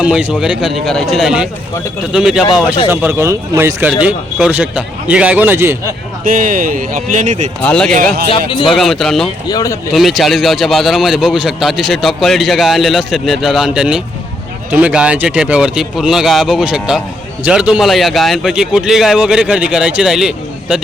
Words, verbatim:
म्हैस वगैरे खरेदी करायची राहिली तर तुम्ही त्या भावाशी संपर्क करून म्हैस खरेदी करू शकता। ही गाय कोणाची ते आपल्याने ते अलग आहे का बघा मित्रांनो, तुम्ही चाळीसगावच्या बाजारामध्ये बघू शकता अतिशय टॉप क्वालिटीच्या गाय आणलेल्या असतात दादा आणि त्यांनी तुम्ही गायांच्या ठेप्यावरती पूर्ण गाय बघू शकता। जर तुम्हाला या गायांपैकी कुठली गाय वगैरे खरेदी करायची राहिली